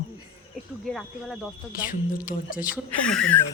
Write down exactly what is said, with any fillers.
একটু গিয়ে রাত্রিবেলা দস্তক দাও। সুন্দর দরজা, ছোট্ট মতন দরজা।